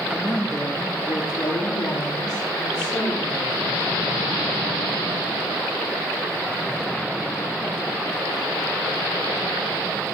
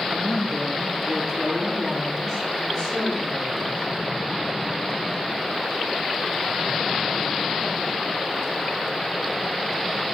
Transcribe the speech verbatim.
Under your glowing lights, so